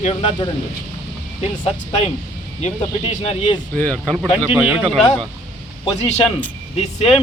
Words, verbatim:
here not chudandi. Till such time, if the petitioner is continuing in the position, the same